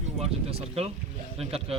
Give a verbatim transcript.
Warga Circle ringkat ke